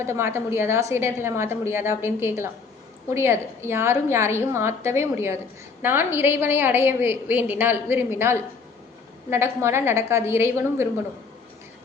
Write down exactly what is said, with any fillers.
மாற்ற முடியாதா, சீடர்களை மாற்ற முடியாதா அப்படின்னு கேட்கலாம். முடியாது. யாரும் யாரையும் மாற்றவே முடியாது. நான் இறைவனை அடைய வே வேண்டினால் விரும்பினால் நடக்குமானால் நடக்காது. இறைவனும் விரும்பணும்.